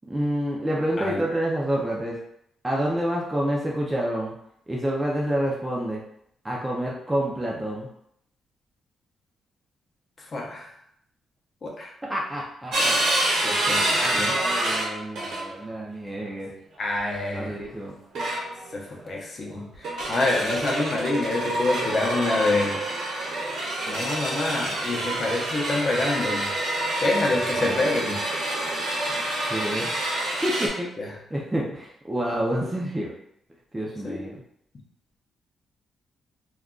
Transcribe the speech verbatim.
Mm, le pregunta A ver. Aristóteles a Sócrates, ¿a dónde vas con ese cucharón? Y Sócrates le responde, a comer con Platón. Fuera. Fuera. No, no la niegues. Ay, Facilísimo. se fue pésimo. A ver, en esa misma línea, yo te puedo tirar una de. No, mamá, y se parece que están pegando. Déjale que se peguen. Sí. Ya. Wow, en serio. Dios mío. Sí.